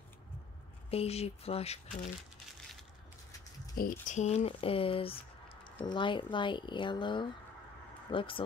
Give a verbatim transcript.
beigey flush color. eighteen is light, light yellow. Looks a